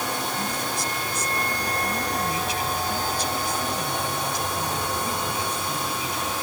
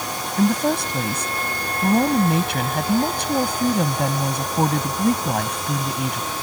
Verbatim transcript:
In the first place, the Roman matron had much more freedom than was afforded the Greek wife during the age of